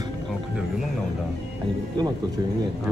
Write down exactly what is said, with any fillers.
어 근데 음악 나온다. 아니 음악도 조용히 해.